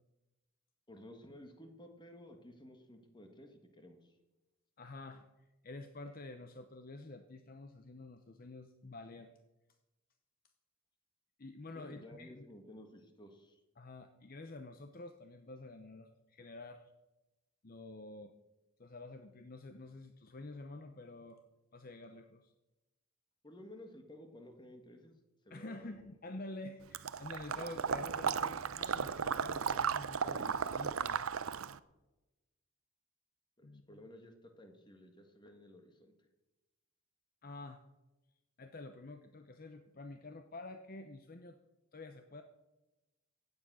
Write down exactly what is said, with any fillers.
Por dos, una disculpa, pero aquí somos un equipo de tres y te queremos. Ajá, eres parte de nosotros. Gracias a ti estamos haciendo nuestros sueños valer. Y bueno, y Sí, ya es también, Nintendo Switch dos. ajá, y gracias a nosotros también vas a ganar, generar lo, o sea, vas a cumplir, no sé, no sé si tus sueños, hermano, pero vas a llegar lejos. Por lo menos el pago para no generar intereses se va. Ándale, ándale, todo para no tener que Pero pues por lo menos ya está tangible, ya se ve en el horizonte. Ah, ahí está, lo primero que tengo que hacer es recuperar mi carro para que mi sueño todavía se pueda